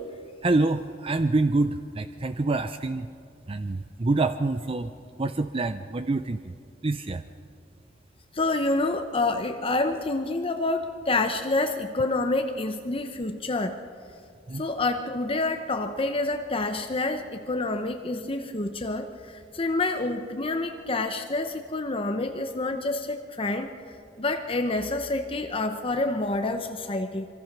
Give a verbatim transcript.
Hello, I'm doing good. Like, thank you for asking. And good afternoon. So, what's the plan? What are you thinking? Please share. So, you know, uh, I- I'm thinking about cashless economic is the future. So, uh, today our topic is a cashless economic is the future. So, in my opinion, a cashless economic is not just a trend but a necessity uh, for a modern society.